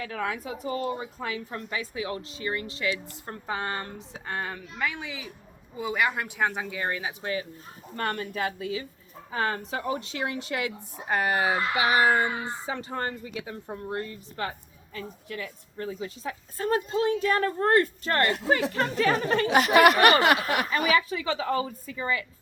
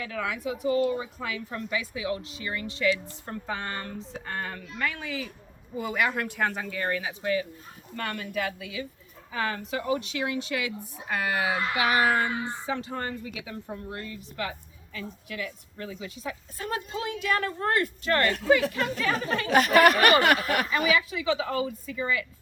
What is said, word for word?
So it's all reclaimed from basically old shearing sheds from farms, um, mainly, well, our hometown's Ungarry, and that's where Mum and Dad live. Um, so old shearing sheds, uh, barns, sometimes we get them from roofs, but, and Jeanette's really good. She's like, someone's pulling down a roof, Joe, quick, come down the main street. And we actually got the old cigarette